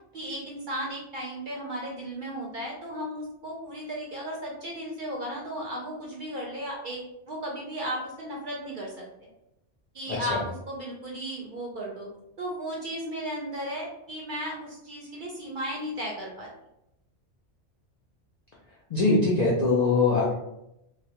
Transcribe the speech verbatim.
कि एक इंसान एक टाइम पे हमारे दिल में होता है, तो हम उसको पूरी तरीके अगर सच्चे दिल से होगा ना, तो अ, वो कुछ भी कर ले, या एक वो कभी भी आप उससे नफ़रत नहीं कर सकते। कि अच्छा। आप उसको बिल्कुल ही वो कर दो। तो वो चीज़ मेरे अंदर है कि मैं उस चीज़ के लिए सीमाएँ नहीं तय कर पाती। जी, ठीक है। तो आप